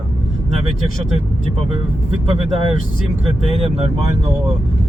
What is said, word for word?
Навіть якщо ти типу, відповідаєш всім критеріям нормального